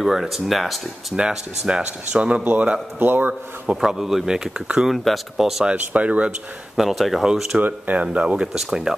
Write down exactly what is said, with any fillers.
and it's nasty. It's nasty. It's nasty. So I'm going to blow it out with the blower. We'll probably make a cocoon, basketball-sized spider webs. Then I'll take a hose to it, and uh, we'll get this cleaned up.